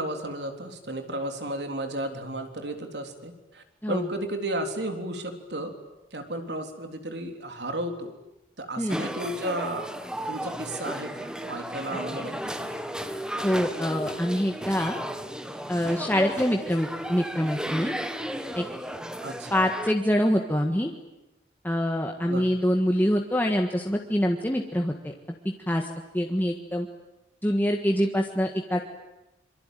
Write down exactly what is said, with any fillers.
प्रवासाला जात असतो आणि प्रवासामध्ये मजा धमाल तर येतच असते. हो. पण कधी-कधी असंही होऊ शकतं, की आपण प्रवासात कधीतरी हरवतो. तर असं हं. काही तुमच्या तुमचा किस्सा आहे का? ऐकायला आवडेल. हो. अ, आम्ही एकदा अ, शाळेतले मित्र मित्र-मैत्रिणी एक अच्छा. पाच एक जण होतो आम्ही. अ, आम्ही बरं. दोन मुली होतो आणि आमच्यासोबत तीन आमचे मित्र होते. अगदी खास, अगदी आम्ही एकदम ज्युनियर के-जीपासनं एकाच